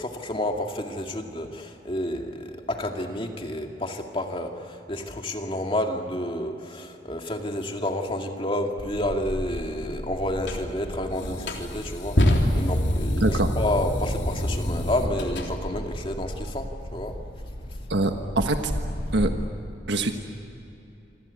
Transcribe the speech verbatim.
sans forcément avoir fait des études euh, académiques et passer par euh, les structures normales de euh, faire des études, avoir son diplôme, puis aller envoyer un C V, travailler dans une société, tu vois. Ils n'ont pas passé par ce chemin-là, mais ils ont quand même excellé dans ce qu'ils font, tu vois. Euh, en fait, euh, je suis